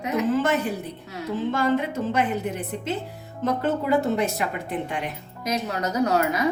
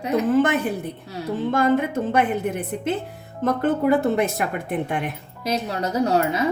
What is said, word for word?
ತುಂಬ ಹೆಲ್ದಿ, ತುಂಬ ಅಂದರೆ ತುಂಬ ಹೆಲ್ದಿ ರೆಸಿಪಿ. ಮಕ್ಕಳು ಕೂಡ ತುಂಬ ಇಷ್ಟಪಟ್ಟು ತಿಂತಾರೆ. ಹೇಗೆ ಮಾಡೋದು ನೋಡೋಣ.